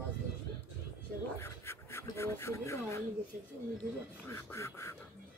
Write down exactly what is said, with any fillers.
Bazıları şey var. Babası diyor, halini getirdi. Ne diyor?